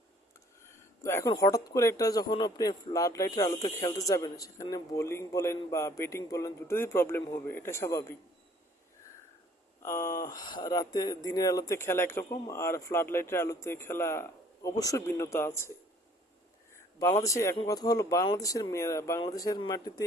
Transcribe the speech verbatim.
তো এখন হঠাৎ করে একটা যখন আপনি ফ্লাড লাইটের আলোতে খেলতে যাবেন, সেখানে বোলিং বলেন বা ব্যাটিং বলেন দুটোই প্রবলেম হবে, এটা স্বাভাবিক। রাতে দিনের আলোতে খেলা একরকম, আর ফ্লাড লাইটের আলোতে খেলা অবশ্যই ভিন্নতা আছে। বাংলাদেশে এখন কথা হলো বাংলাদেশের মেয়েরা বাংলাদেশের মাটিতে